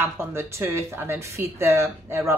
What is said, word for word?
stamp on the tooth and then feed the uh, rubber